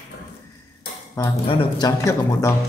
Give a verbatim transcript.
và cũng đã được trắng thiếp ở một đầu.